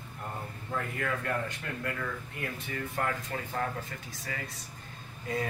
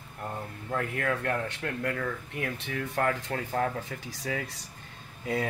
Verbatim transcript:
Um, right here I've got a Schmidt Bender P M two five to twenty-five by fifty-six, and